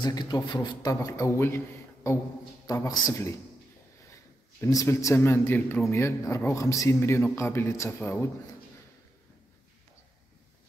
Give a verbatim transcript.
كيتوفروا في الطابق الاول او الطابق السفلي. بالنسبه للثمن ديال البروميال أربعة وخمسين مليون وقابل للتفاوض.